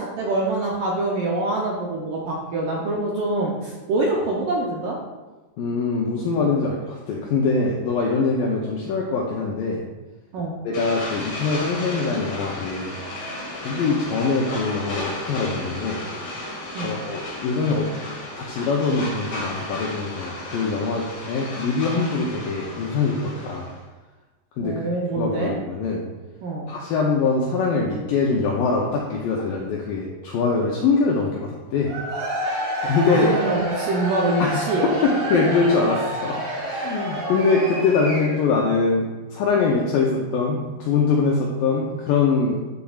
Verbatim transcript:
내가 얼마나 가벼우면 영화 하나 보고 뭐가 바뀌어. 난 그런 거 좀 오히려 거부감이 든다. 음 무슨 말인지 알 것 같아. 근데 너가 이런 얘기하면 좀 싫어할 것 같긴 한데 어. 내가 그 이천원 선생님이라는 영화를 보기 전에 그 영화를 시청하거든요. 예전에 같이 일하던 분이랑 말해주면서 그 영화의 리뷰 한 분이 되게 인상이 깊었다. 근데 그 리뷰가 뭐냐면은 어. 다시 한번 사랑을 믿게 해준 영화라고 딱 리뷰가 들렸는데 그게 좋아요를 천 개를 넘게 받았대. 근데 지금 미치 그래 그럴 줄 알았어. 근데 그때 당시 또 나는 사랑에 미쳐있었던 두근두근했었던 그런